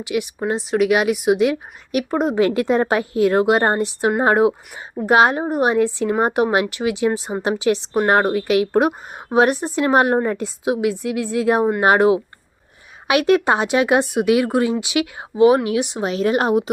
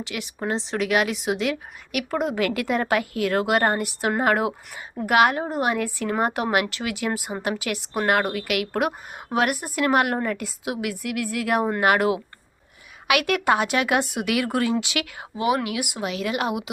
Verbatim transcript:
చేసుకున్న సుడిగాలి సుధీర్ ఇప్పుడు వెండితెరపై హీరోగా రాణిస్తున్నాడు. గాలోడు అనే సినిమాతో మంచి విజయం సొంతం చేసుకున్నాడు. ఇక ఇప్పుడు వరుస సినిమాల్లో నటిస్తూ బిజీ బిజీగా ఉన్నాడు. అయితే తాజాగా సుధీర్ గురించి ఓ న్యూస్ వైరల్ అవుతుంది.